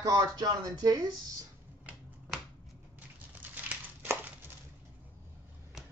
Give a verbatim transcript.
Blackhawks, Jonathan Toews.